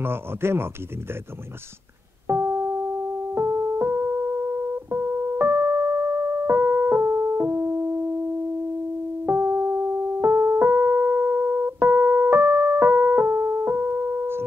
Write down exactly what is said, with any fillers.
このテーマを聞いてみたいと思います。